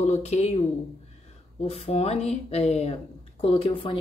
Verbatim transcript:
Coloquei o, o fone, é, coloquei o fone